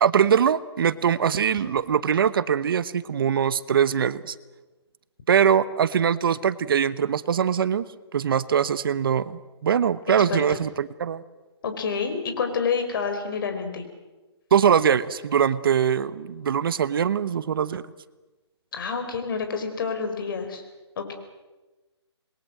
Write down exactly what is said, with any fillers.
aprenderlo, me tomó así, lo, lo primero que aprendí, así como unos tres meses. Pero al final todo es práctica y entre más pasan los años, pues más te vas haciendo, bueno, claro, si no dejas de Experto. practicar, ¿no? Ok, ¿y cuánto le dedicabas generalmente? Dos horas diarias, durante, de lunes a viernes, dos horas diarias. Ah, ok, no era casi todos los días. Ok.